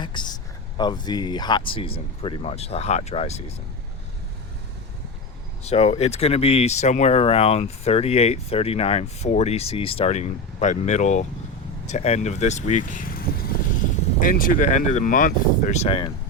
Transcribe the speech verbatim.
of the hot season, pretty much the hot dry season. So it's going to be somewhere around thirty-eight, thirty-nine, forty C starting by middle to end of this week into the end of the month, they're saying.